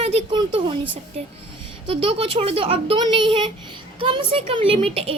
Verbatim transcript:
अधिक कोण तो हो नहीं सकते, तो दो को छोड़ दो, अब दो नहीं है, कम से कम लिमिट एक